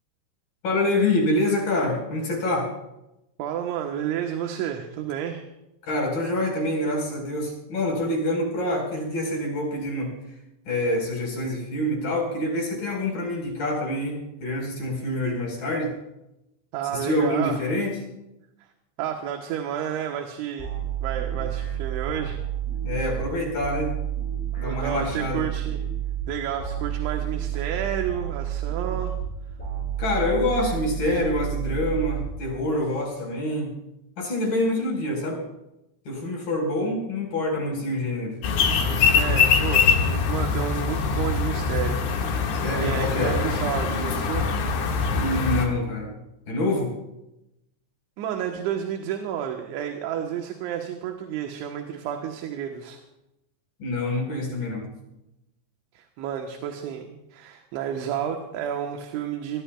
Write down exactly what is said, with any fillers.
Fala, Levi, beleza, cara? Como que você tá? Fala, mano, beleza? E você? Tudo bem? Cara, tô joia também, graças a Deus. Mano, eu tô ligando pra... Aquele dia você ligou pedindo é, sugestões de filme e tal. Queria ver se você tem algum pra me indicar também, hein? Queria assistir um filme hoje mais tarde. Ah, Assistiu algum legal. diferente? Ah, final de semana, né? Vai te, vai, vai assistir filme hoje? É, aproveitar, né? Dar uma Legal, você relaxada. curte. Legal, você curte mais mistério, ação? Cara, eu gosto de mistério, eu gosto de drama, terror eu gosto também. Assim, depende muito do dia, sabe? Se o filme for bom, não importa muito assim, o gênero. É, pô, mano, tem um muito bom de mistério. Sério, qual É, que Gravity é? House, já assistiu? Não, cara. É novo? Mano, é de dois mil e dezenove. É, às vezes você conhece em português, chama Entre Facas e Segredos. Não, não conheço também não. Mano, tipo assim, Knives Out é um filme de